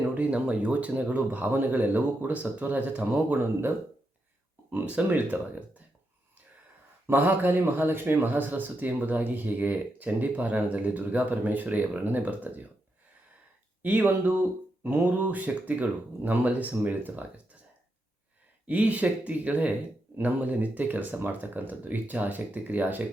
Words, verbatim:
ನೋಡಿ, ನಮ್ಮ ಯೋಚನೆಗಳು, ಭಾವನೆಗಳೆಲ್ಲವೂ ಕೂಡ ಸತ್ವರಾಜ ತಮೋಗುಣದಿಂದ ಸಮ್ಮಿಳಿತವಾಗಿರುತ್ತೆ. ಮಹಾಕಾಲಿ, ಮಹಾಲಕ್ಷ್ಮಿ, ಮಹಾಸರಸ್ವತಿ ಎಂಬುದಾಗಿ ಹೀಗೆ ಚಂಡೀಪಾರಾಯಣದಲ್ಲಿ ದುರ್ಗಾ ಪರಮೇಶ್ವರಿಯ ವರ್ಣನೆ ಬರ್ತದೆಯೋ, ಈ ಒಂದು ಮೂರು ಶಕ್ತಿಗಳು ನಮ್ಮಲ್ಲಿ ಸಮ್ಮಿಳಿತವಾಗಿರ್ತದೆ. ಈ ಶಕ್ತಿಗಳೇ ನಮ್ಮಲ್ಲಿ ನಿತ್ಯ ಕೆಲಸ ಮಾಡ್ತಕ್ಕಂಥದ್ದು. ಇಚ್ಛಾಶಕ್ತಿ, ಕ್ರಿಯಾಶಕ್ತಿ